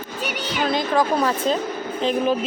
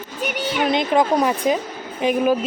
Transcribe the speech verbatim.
অনেক রকম আছে এগুলো।